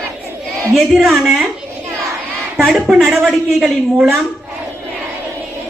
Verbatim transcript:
எதிரான தடுப்பு நடவடிக்கைகளின் மூலம்